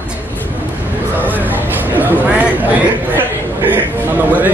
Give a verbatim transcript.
Mẹ. Mẹ.